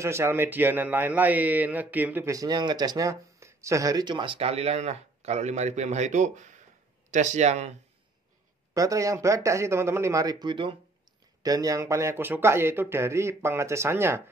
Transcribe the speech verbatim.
sosial media dan lain-lain, nge-game itu biasanya ngecasnya sehari cuma sekali lah. Nah, kalau lima ribu mAh itu cas yang baterai yang badak sih teman-teman, lima ribu itu. Dan yang paling aku suka yaitu dari pengecasannya.